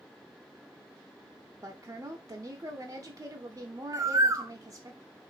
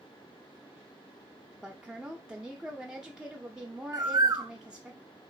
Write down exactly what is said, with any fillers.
But, Colonel, the Negro, when educated, will be more able to make his